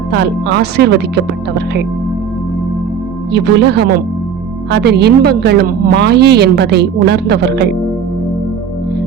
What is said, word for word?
தெய்வத்தால் ஆசீர்வதிக்கப்பட்டவர்கள். இவ்வுலகமும் அதன் இன்பங்களும் மாயை என்பதை உணர்ந்தவர்கள்.